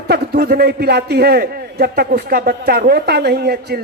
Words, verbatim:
तक दूध नहीं पिलाती है जब तक उसका बच्चा रोता नहीं है, चिल्ला